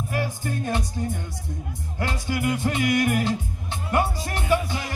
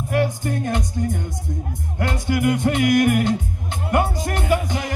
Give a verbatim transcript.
Älskling, älskling, älskling, älskling du för girig. Långsiktigt säger